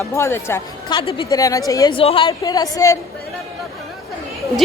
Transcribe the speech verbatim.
बहुत अच्छा, खाते पीते रहना चाहिए। जोहर फिर असर